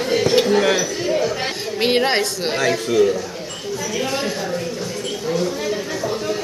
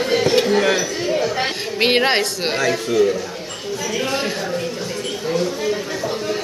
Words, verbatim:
ミニライス。ライス。